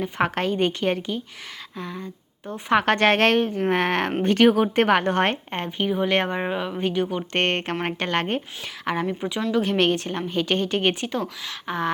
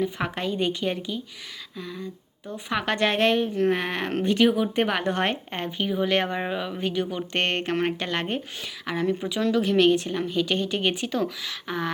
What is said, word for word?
ফাঁকাই দেখি আর কি। তো ফাঁকা জায়গায় ভিডিও করতে ভালো হয়, ভিড় হলে আবার ভিডিও করতে কেমন একটা লাগে। আর আমি প্রচণ্ড ঘেমে গেছিলাম, হেঁটে হেঁটে গেছি তো।